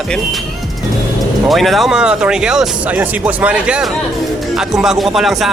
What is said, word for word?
Okay na daw mga Tornicals, ayun si Boss Manager. At kung bago ka pa lang sa